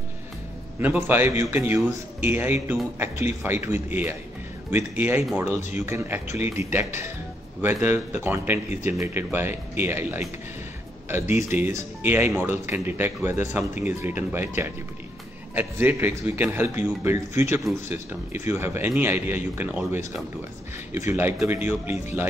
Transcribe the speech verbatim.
Number five, you can use A I to actually fight with A I. With A I models, you can actually detect whether the content is generated by A I. Like uh, these days, A I models can detect whether something is written by ChatGPT. At Xatrix, we can help you build future-proof system. If you have any idea, you can always come to us. If you like the video, please like.